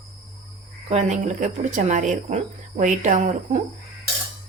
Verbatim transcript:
குழந்தைங்களுக்கு பிடிச்ச மாதிரி இருக்கும், ஒயிட்டாகவும் இருக்கும்.